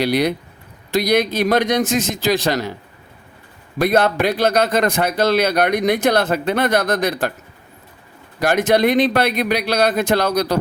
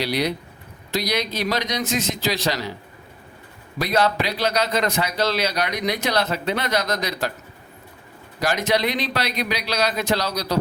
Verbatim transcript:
के लिए, तो ये एक इमरजेंसी सिचुएशन है। भैया आप ब्रेक लगाकर साइकिल या गाड़ी नहीं चला सकते ना ज़्यादा देर तक, गाड़ी चल ही नहीं पाएगी ब्रेक लगा के चलाओगे तो।